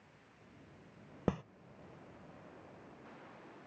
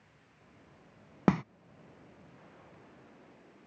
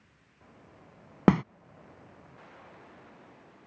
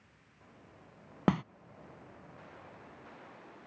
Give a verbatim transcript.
(no speech)